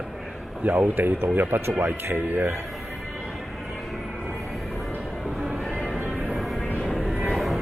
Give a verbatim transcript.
有地道又不足為奇嘅。